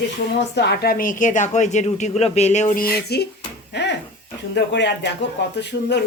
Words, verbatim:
যে সমস্ত আটা মেখে দেখো এই যে রুটিগুলো বেলেও নিয়েছি, হ্যাঁ সুন্দর করে। আর দেখো কত সুন্দর